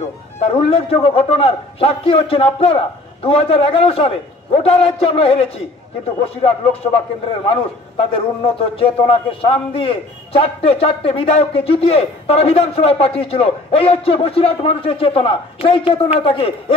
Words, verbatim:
তার উল্লেখযোগ্য ঘটনার সাক্ষী হচ্ছেন আপনারা। দু হাজার এগারো সালে গোটা রাজ্যে আমরা হেরেছি, কিন্তু বসিরহাট লোকসভা কেন্দ্রের মানুষ তাদের উন্নত চেতনাকে সান দিয়ে চারটে চারটে বিধায়ককে জিতিয়ে তারা বিধানসভায় পাঠিয়েছিল। এই হচ্ছে বসিরহাট মানুষের চেতনা। সেই চেতনাটাকে